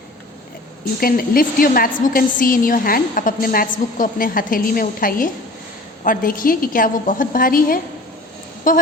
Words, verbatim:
You can lift your maths book and C in your hand. आप अपने maths book को अपने हथेली में उठाइए और देखिए कि क्या वो बहुत भारी है।